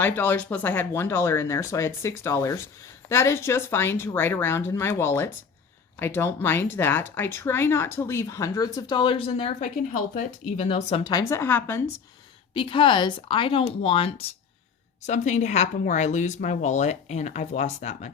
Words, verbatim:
five dollars plus I had one dollar in there, so I had six dollars. That is just fine to write around in my wallet. I don't mind that. I try not to leave hundreds of dollars in there if I can help it, even though sometimes it happens, because I don't want something to happen where I lose my wallet and I've lost that much